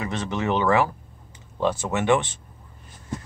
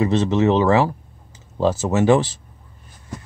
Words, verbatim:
Good visibility all around. Lots of windows.